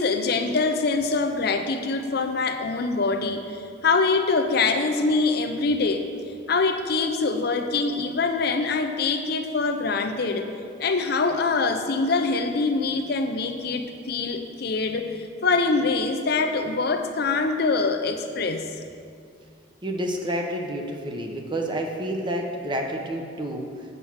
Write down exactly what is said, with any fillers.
A gentle sense of gratitude for my own body, how it uh, carries me every day, how it keeps working even when I take it for granted, and how a single healthy meal can make it feel cared for in ways that words can't uh, express. You described it beautifully because I feel that gratitude too